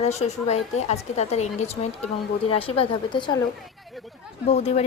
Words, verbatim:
শ্বশুর বাড়িতে আজকে তাদের এঙ্গেজমেন্ট এবং বৌদির আশীর্বাদ হবে। তো চলো বৌদি বাড়ি